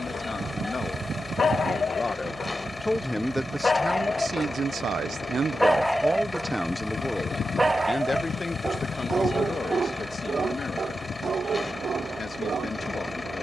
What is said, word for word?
the town of Manoa, Colorado, told him that this town exceeds in size and wealth all the towns in the world, and everything which the conquistadors had seen in America, as he had been too often